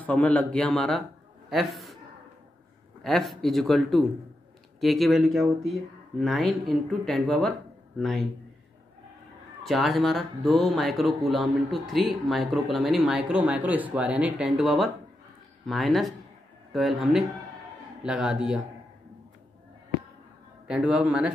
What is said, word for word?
Formula लग गया हमारा F F is equal to के की वैल्यू क्या होती है nine into ten power nine. Charge हमारा दो micro coulomb into three micro coulomb यानी माइक्रो माइक्रो स्क्वायर यानी ten to power minus twelve हमने लगा दिया टेन टू पावर माइनस